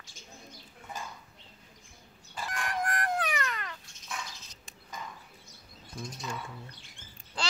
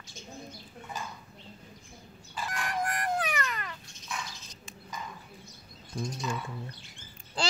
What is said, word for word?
Iya tuh.